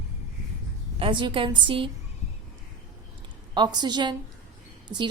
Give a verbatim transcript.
As you can see, oxygen